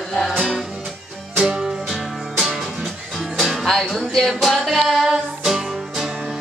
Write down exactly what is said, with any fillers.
Algún tiempo atrás